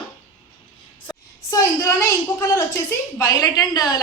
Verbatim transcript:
so ఇందులోనే ఇంకో colour వచ్చేసి వైలెట్ అండ్